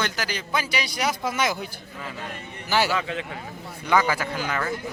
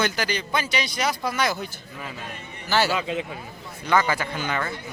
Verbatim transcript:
होईल तरी पंच्याऐंशी आसपास नाही व्हायचे नाही लाखाच्या खाली लाखाच्या खाली नाही.